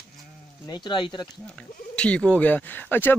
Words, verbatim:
नहीं चराई तो रखियां। ठीक हो गया। अच्छा